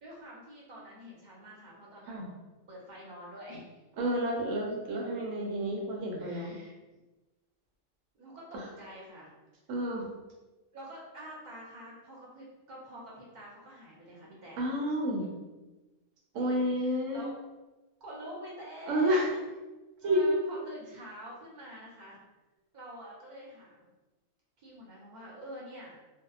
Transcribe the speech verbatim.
ด้วยความที่ตอนนั้นเห็นชัดมากค่ะเพราะตอนนั้นค่ะเปิดไฟนอนด้วย เออแล้วแล้วแล้วทำยังไงทีนี้พอเห็นเขาแล้วเราก็ตกใจค่ะเออแล้วก็อ้าตาค้างพอกระพริบก็พอกระพริบตาเขาก็หายไปเลยค่ะพี่แต่อ้าวโอ้ยจริงแล้วคนลุกพี่แต่เออจเออริงพอตื่นเช้าขึ้นมานะคะเราอ่ะก็เลยถามพี่คนนั้นว่าเออเนี่ย